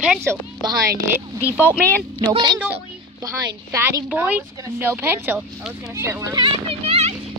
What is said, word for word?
pencil. Behind it, Default Man, no pencil. Behind Fatty Boy, no pencil. I was gonna say